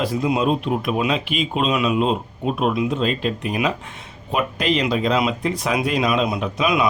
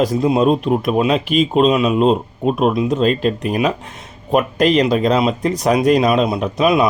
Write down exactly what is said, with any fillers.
இருந்து மருவத்தூர் ரூட்டில் போனால் கீ கொடுங்கநல்லூர் கூட்டு ரோட்லேருந்து ரைட் எடுத்திங்கன்னா கொட்டை என்ற கிராமத்தில் சஞ்சய் நாடக மன்றத்தினால்